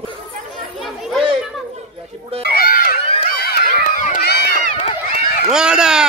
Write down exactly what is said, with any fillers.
पुढे